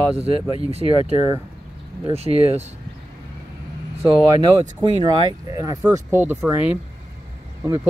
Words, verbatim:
causes it, but you can see right there, there she is. So I know it's queen right, and I first pulled the frame. Let me pull